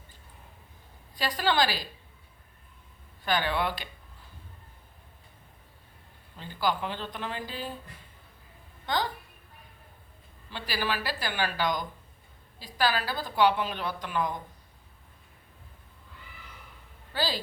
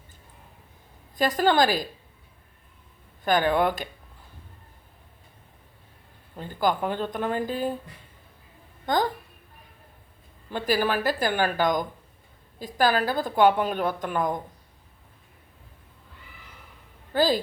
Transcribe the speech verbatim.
చేస్తున్నా మరి. సరే ఓకే. ఏంటి కోపంగా చూస్తున్నామేంటి? మరి తినమంటే తినంటావు, ఇస్తానంటే మరి కోపంగా చూస్తున్నావు. రేయ్